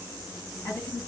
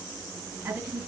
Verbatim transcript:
Everything